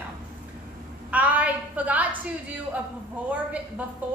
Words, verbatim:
I forgot to do a before before